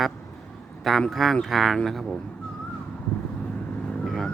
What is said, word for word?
ครับตามข้างทางนะครับผมนะครับ